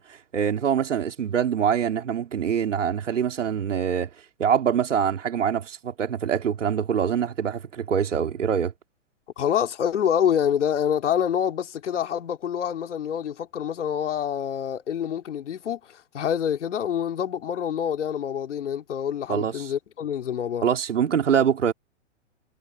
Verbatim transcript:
آه، نطور مثلا اسم براند معين، ان احنا ممكن ايه نع- نخليه مثلا آه، يعبر مثلا عن حاجه معينه في الصفحه بتاعتنا في الاكل والكلام ده كله. اظن هتبقى فكره كويسه قوي. ايه رايك؟ خلاص حلو قوي يعني. ده انا تعالى نقعد بس كده حبة، كل واحد مثلا يقعد يفكر مثلا هو ايه اللي ممكن يضيفه في حاجة زي كده، ونظبط مرة ونقعد يعني مع بعضينا. انت قول لي حابب تنزل خلاص. امتى وننزل مع بعض. خلاص يبقى ممكن نخليها بكره.